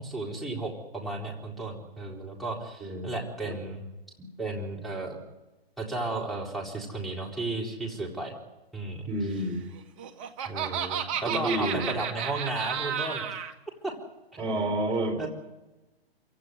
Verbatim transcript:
ศูนย์สี่หกประมาณเนี้ยคุณต้นเออแล้วก็นั่นแหละเป็นเป็นเอ่อพระเจ้าเอ่อฟรานซิสคนนี้เนาะที่ที่ซื้อไปอืมอืมเออแล้วก็เอาไปประดับในห้องน้ำคุณต้นอ๋อแบบ